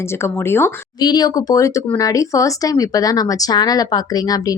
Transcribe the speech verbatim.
தெரிஞ்சுக்க முடியும். வீடியோக்கு போகிறதுக்கு முன்னாடி ஃபர்ஸ்ட் டைம் இப்போ தான் நம்ம சேனலை பார்க்குறீங்க அப்படின்னு